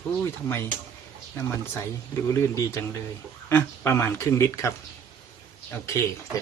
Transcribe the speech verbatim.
อุ้ยทำไมน้ำมันใสดูลื่นดีจังเลยอ่ะประมาณครึ่งลิตรครับโอเค